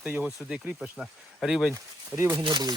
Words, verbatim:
Ти його сюди кріпиш на рівень, рівень обличчя.